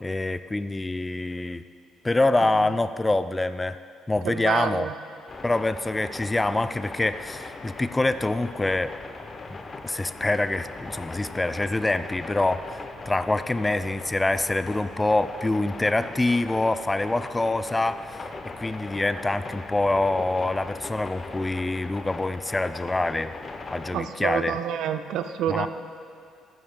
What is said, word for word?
E quindi per ora no problem. Mo' Che bello. vediamo. Però penso che ci siamo, anche perché il piccoletto comunque si spera che, insomma, si spera, c'ha i suoi tempi, però tra qualche mese inizierà a essere pure un po' più interattivo, a fare qualcosa e quindi diventa anche un po' la persona con cui Luca può iniziare a giocare, a giochicchiare. Assolutamente, No? assolutamente.